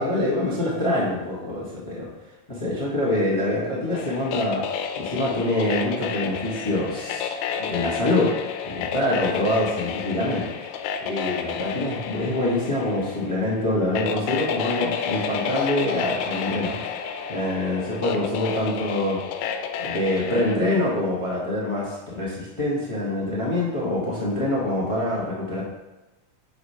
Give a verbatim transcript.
La lengua me suena extraño un poco eso, pero no sé, yo creo que la creatina se nota, encima tiene muchos beneficios en la salud, está comprobado científicamente. Y es buenísimo como suplemento, la verdad, considero como algo infaltable a eh, se puede consumir tanto de preentreno como para tener más resistencia en el entrenamiento o postentreno como para recuperar.